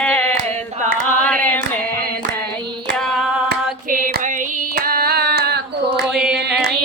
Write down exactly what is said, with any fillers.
तार में नैया खेवैया कोई नहीं।